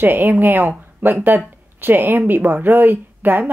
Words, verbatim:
trẻ em nghèo, bệnh tật, trẻ em bị bỏ rơi, gái